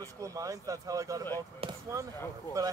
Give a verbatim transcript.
School Mines, that's how I got involved with this one. Oh, cool. But I